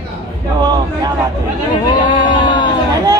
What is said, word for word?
क्या बात है।